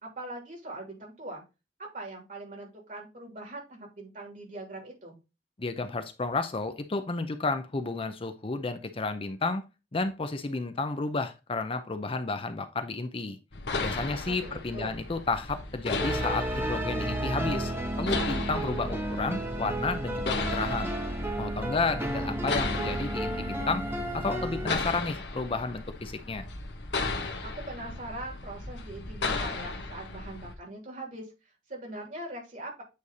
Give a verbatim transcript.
apalagi soal bintang tua. Apa yang paling menentukan perubahan tahap bintang di diagram itu? Diagram Hertzsprung-Russell itu menunjukkan hubungan suhu dan kecerahan bintang dan posisi bintang berubah karena perubahan bahan bakar di inti. Biasanya Oh sih begitu. perpindahan itu tahap terjadi saat hidrogen di inti habis, lalu bintang berubah ukuran, warna, dan juga kecerahan. Mau tahu nggak detail apa yang terjadi di inti bintang? Atau lebih penasaran nih perubahan bentuk fisiknya? Aku penasaran proses di inti bintang ya saat bahan bakarnya itu habis. Sebenarnya reaksi apa